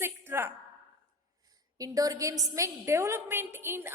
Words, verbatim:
et cetera. Indoor games make development in